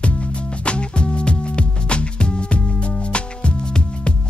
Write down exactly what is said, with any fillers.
(no speech)